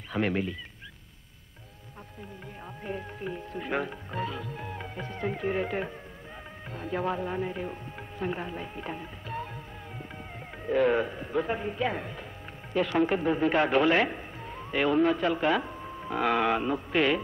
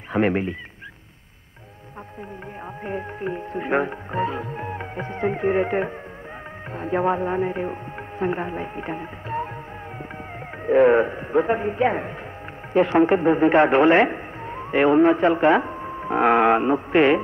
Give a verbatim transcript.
हमें मिली। आपसे मिलिए, आप हैं श्री सुषमा घोष, असिस्टेंट क्यूरेटर जवाहरलाल नेहरू संग्रहालय ईटानगर। घोष ये क्या है? ये संकेत भेजने का ढोल है, ये अरुणाचल का नुक्ते